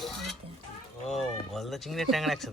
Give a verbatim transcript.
ও গলদা চিংড়ির ট্যাংরা একসাথে